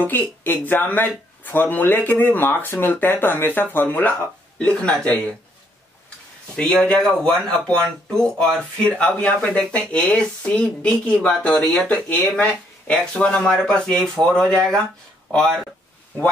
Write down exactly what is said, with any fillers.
क्योंकि एग्जाम में फॉर्मूले के भी मार्क्स मिलते हैं तो हमेशा फॉर्मूला लिखना चाहिए। तो ये हो जाएगा वन अपॉन टू। और फिर अब यहाँ पे देखते हैं ए सी डी की बात हो रही है, तो ए में एक्स वन हमारे पास यही फोर हो जाएगा और